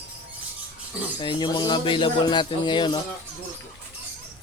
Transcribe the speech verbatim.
Ayun yung mga available natin ngayon, no?